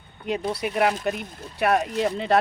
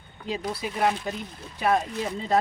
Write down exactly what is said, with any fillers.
ये दो सौ ग्राम करीब चा ये हमने